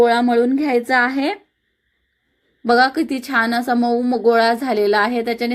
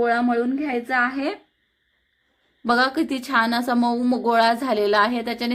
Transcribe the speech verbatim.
गोळा मळून घ्यायचा आहे. बघा किती छान असा मऊ गोळा झालेला आहे. त्याच्याने